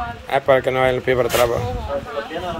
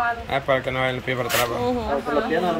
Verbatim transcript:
Es para que no vaya el pie para atrás. Uh-huh.